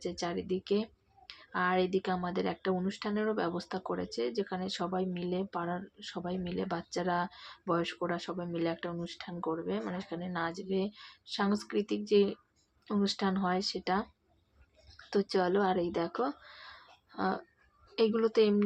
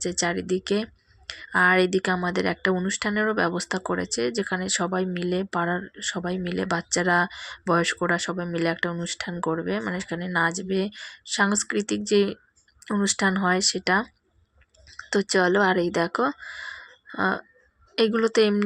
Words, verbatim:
যাচ্ছে চারিদিকে। আর এদিকে আমাদের একটা অনুষ্ঠানেরও ব্যবস্থা করেছে, যেখানে সবাই মিলে পাড়ার সবাই মিলে বাচ্চারা বয়স্করা সবাই মিলে একটা অনুষ্ঠান করবে, মানে সেখানে নাচবে, সাংস্কৃতিক যে অনুষ্ঠান হয় সেটা। তো চলো, আর এই দেখো এগুলো তো এমনি